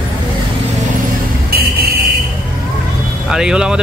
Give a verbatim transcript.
আর এই হলো আমাদের